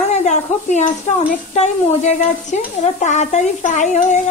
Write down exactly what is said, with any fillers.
দেখো পেঁয়াজটা অনেকটাই মজে গেছে, এবার তাড়াতাড়ি ফ্রাই হয়ে গেছে।